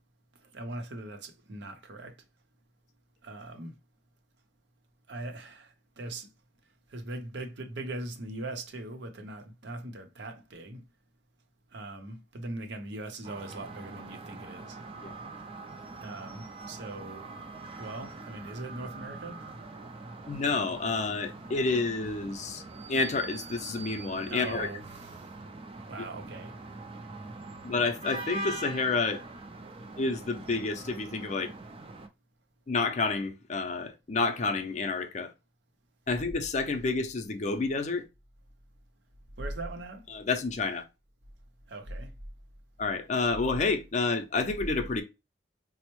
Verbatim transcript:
I want to say that that's not correct. Um, I there's there's big big big, big deserts in the U S too, but they're not. I don't think they're that big. Um, but then again, the U S is always a lot bigger than what you think it is. Um, so, well, I mean, is it North America? No, uh, it is Antarctica. This is a mean one. Oh. Antarctica. Wow. Okay. But I I think the Sahara is the biggest if you think of like not counting uh, not counting Antarctica. And I think the second biggest is the Gobi Desert. Where's that one at? Uh, that's in China. Okay. All right. Uh, well, hey, uh, I think we did a pretty